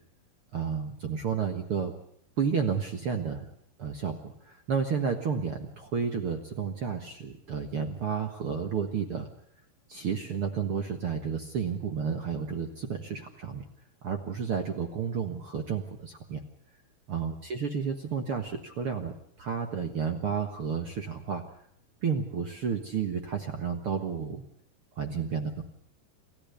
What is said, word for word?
啊，怎么说呢？一个不一定能实现的呃效果。那么现在重点推这个自动驾驶的研发和落地的，其实呢更多是在这个私营部门还有这个资本市场上面，而不是在这个公众和政府的层面。啊，其实这些自动驾驶车辆呢，它的研发和市场化，并不是基于它想让道路环境变得更